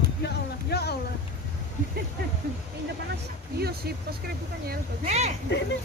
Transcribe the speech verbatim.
Ya Allah, ya Allah. Ini panas. Iya sih, pas keributan ya.